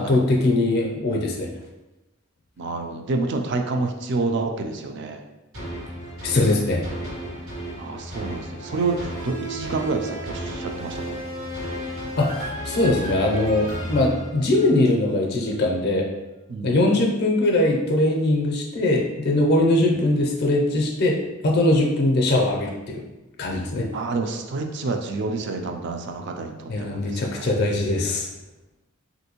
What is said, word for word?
圧倒的に多いですね。なるほど。で、もちろん体幹も必要なわけですよね。必要ですね。ああ、そうなんですね。それをどいちじかんぐらいさっきおっしゃってましたか？あ、そうですね。あの、まあ、ジムにいるのがいちじかんで、うん、よんじゅっぷんぐらいトレーニングして、で、残りのじゅっぷんでストレッチして、あとのじゅっぷんでシャワー浴びるっていう感じですね。ああ、でもストレッチは重要ですよね、多分ダンサーの方にとって。いや、めちゃくちゃ大事です。